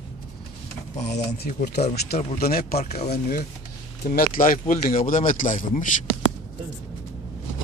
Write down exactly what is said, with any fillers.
Bağlantıyı kurtarmışlar. Burada ne? Park Avenue, The MetLife Building. Bu da MetLife'mış.